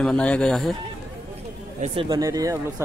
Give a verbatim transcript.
बनाया गया है। ऐसे बने रहिए आप लोग।